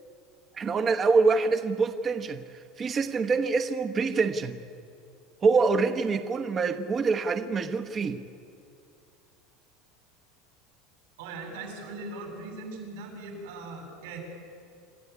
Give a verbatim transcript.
احنا قلنا الاول واحد اسمه بوست تنشن، في سيستم تاني اسمه بري تنشن، هو اوريدي بيكون موجود الحديد مشدود فيه. اه يعني انت عايز تقول لي اللي هو البري تنشن ده بيبقى جاهز؟